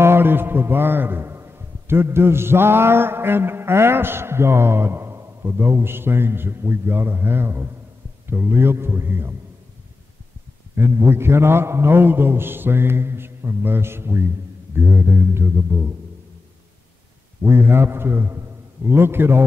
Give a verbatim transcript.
God is provided, to desire and ask God for those things that we've got to have to live for Him. And we cannot know those things unless we get into the book. We have to look at all